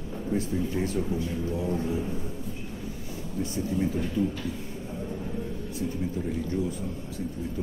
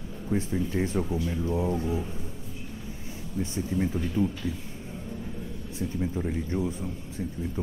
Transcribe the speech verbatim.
questo inteso come luogo del sentimento di tutti, sentimento religioso, sentimento